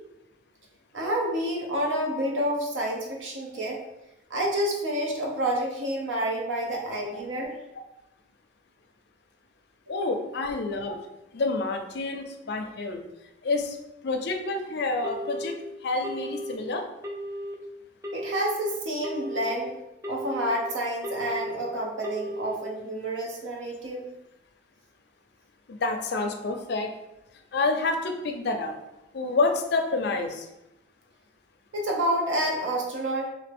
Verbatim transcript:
I have been on a bit of science fiction kick. I just finished a project Hail Mary by the Anywhere. Oh, I loved The Martians by him. Is Project with Hell, Project Hail Mary similar? It has the same blend of a hard science and a compelling, often humorous narrative. That sounds perfect. I'll have to pick that up. What's the premise? It's about an astronaut